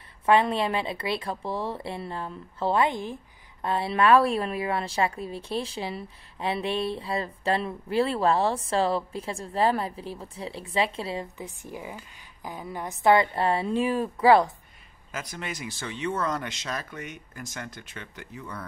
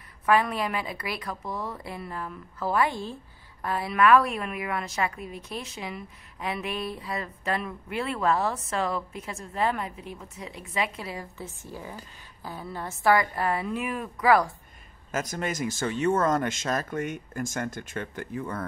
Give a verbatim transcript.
Finally, I met a great couple in um, Hawaii, uh, in Maui, when we were on a Shaklee vacation, and they have done really well. So because of them, I've been able to hit executive this year and uh, start a new growth. That's amazing. So you were on a Shaklee incentive trip that you earned.